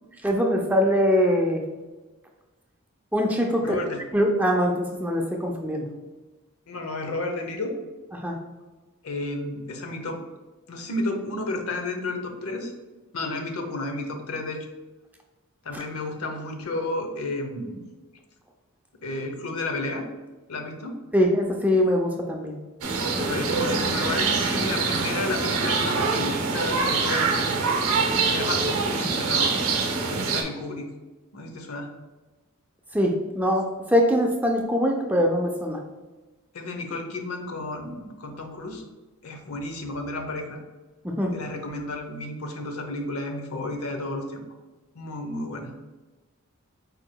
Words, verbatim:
Es donde sale un chico que... Ah, no, entonces no le estoy confundiendo. No, no, es Robert De Niro. Ajá. Eh, esa es mi top, no sé si mi top uno, pero está dentro del top tres. No, no es mi top uno, es mi top tres de hecho. También me gusta mucho eh, eh, El Club de la Pelea. ¿La has visto? Sí, esa sí me gusta también. La primera, la Stanley Kubrick. ¿No sé si te suena? Sí, no, sé quién es Stanley Kubrick, pero no me suena. Es de Nicole Kidman con, con Tom Cruise. Es buenísimo cuando eran pareja. Uh-huh. Te la recomiendo al mil por ciento. Esa película es mi favorita de todos los tiempos. Muy, muy buena.